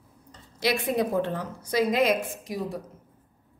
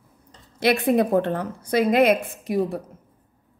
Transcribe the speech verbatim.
x இங்கே போட்டலாம். So இங்கே எக்ஸ் கியூப்